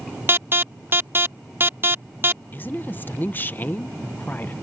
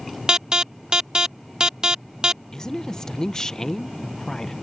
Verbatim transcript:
Isn't it a stunning shame? Cried